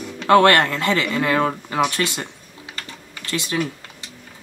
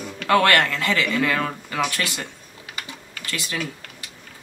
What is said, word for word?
Oh wait, I can hit it and it'll, and I'll chase it. Chase it in.